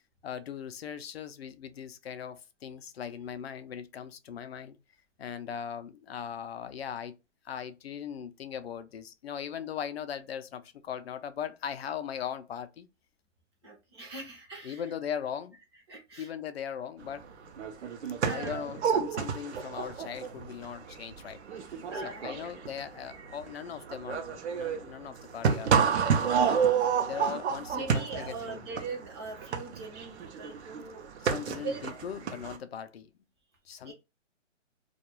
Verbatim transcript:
uh, do researches with, with these kind of things like in my mind when it comes to my mind. And um, uh, yeah, i i didn't think about this, you know, even though I know that there's an option called nota, but I have my own party. Okay. Even though they are wrong, even though they are wrong, but I don't know, some something from our childhood will not change, right? So I know they are, uh, oh, none of them are none, none of the party are wrong. They're all once they once Maybe they get uh, there is a few genuine people who some genuine will. people, but not the party. Some